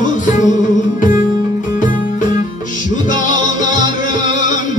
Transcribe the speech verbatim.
Şu dağların